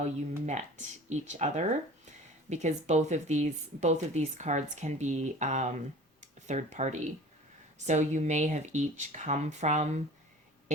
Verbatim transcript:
you met each other, because both of these both of these cards can be um, third party. So you may have each come from